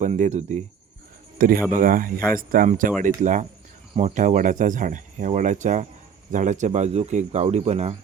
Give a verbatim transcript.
पण देत होती. तरी हा बघा, ह्याच तर आमच्या वाडीतला मोठा वडाचा झाड. ह्या वडाच्या झाडाच्या बाजूक एक गावडी पण हा.